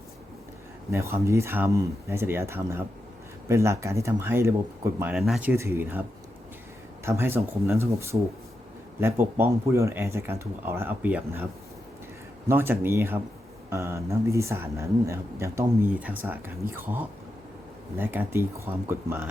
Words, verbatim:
ในความยุติธรรมและจริยธรรมนะครับเป็นหลักการที่ทำให้ระบบกฎหมายนั้นน่าเชื่อถือนะครับทำให้สังคมนั้นสงบสุขและปกป้องผู้อ่อนแอจากการถูกเอารัดเอาเปรียบนะครับนอกจากนี้ครับนักนิติศาสตร์นั้นนะครับยังต้องมีทักษะการวิเคราะห์และการตีความกฎหมาย